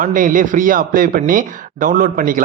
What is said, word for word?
ஆன்லைன்லேயே ஃப்ரீயாக அப்ளை பண்ணி டவுன்லோட் பண்ணிக்கலாம்.